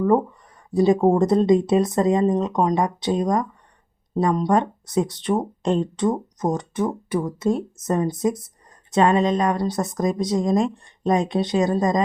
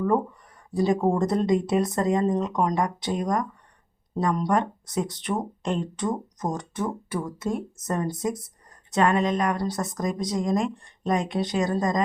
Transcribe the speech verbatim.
ഉള്ളൂ. ഇതിൻ്റെ കൂടുതൽ ഡീറ്റെയിൽസ് അറിയാൻ നിങ്ങൾ കോൺടാക്റ്റ് ചെയ്യുക. Number six to eight to four to to three seven six. Channel എല്ലാവരും സബ്സ്ക്രൈബ് ചെയ്യണേ. ലൈക്കും ഷെയറും തരാൻ